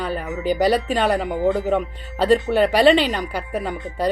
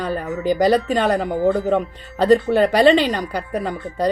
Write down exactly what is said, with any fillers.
அவருடைய பலத்தினால நம்ம ஓடுகிறோம். அதற்குள்ள பலனை நாம் கர்த்தர் நமக்கு தரு